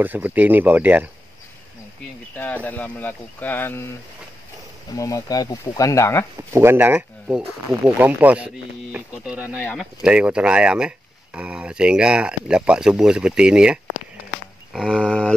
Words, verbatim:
Seperti ini Pak Badiar. Mungkin kita dalam melakukan memakai pupuk kandang ah. Pupuk kandang eh? Nah, pupuk kompos. Dari kotoran ayam eh? Dari kotoran ayam eh. Ah, sehingga dapat subur seperti ini ya. Ah,